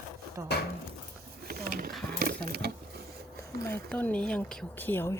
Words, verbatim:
ตอนตอนขายกันทำไมต้นนี้ยังเขียวๆอยู่